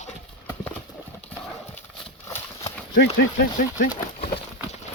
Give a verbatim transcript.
Sim, sim, sim, sim, sim.